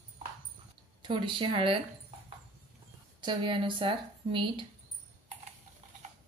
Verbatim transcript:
थोडीशी हळद, चवीनुसार मीठ,